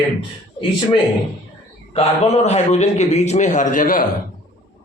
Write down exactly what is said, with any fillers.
इसमें कार्बन और हाइड्रोजन के बीच में हर जगह